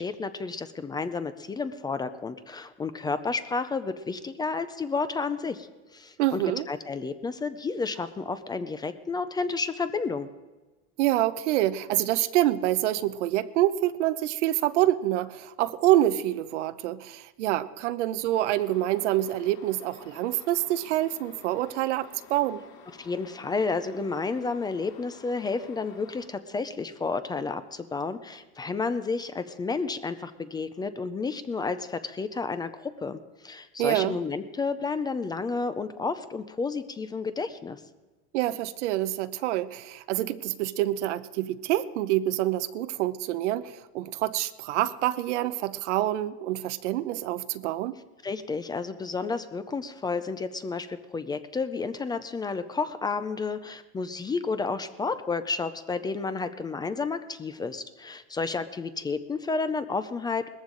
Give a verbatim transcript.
steht natürlich das gemeinsame Ziel im Vordergrund und Körpersprache wird wichtiger als die Worte an sich. Und Mhm. geteilte Erlebnisse, diese schaffen oft eine direkte, authentische Verbindung. Ja, okay. Also das stimmt. Bei solchen Projekten fühlt man sich viel verbundener, auch ohne viele Worte. Ja, kann denn so ein gemeinsames Erlebnis auch langfristig helfen, Vorurteile abzubauen? Auf jeden Fall, also gemeinsame Erlebnisse helfen dann wirklich tatsächlich Vorurteile abzubauen, weil man sich als Mensch einfach begegnet und nicht nur als Vertreter einer Gruppe. Solche Ja. Momente bleiben dann lange und oft und positiv im Gedächtnis. Ja, verstehe, das ist ja toll. Also gibt es bestimmte Aktivitäten, die besonders gut funktionieren, um trotz Sprachbarrieren Vertrauen und Verständnis aufzubauen? Richtig, also besonders wirkungsvoll sind jetzt zum Beispiel Projekte wie internationale Kochabende, Musik oder auch Sportworkshops, bei denen man halt gemeinsam aktiv ist. Solche Aktivitäten fördern dann Offenheit